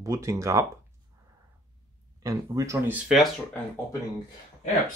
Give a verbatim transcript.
booting up. And which one is faster and opening apps?